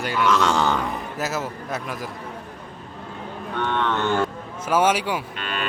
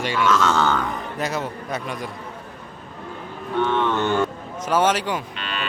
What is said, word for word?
দেখাবো এক নজরে। আসসালামু আলাইকুম।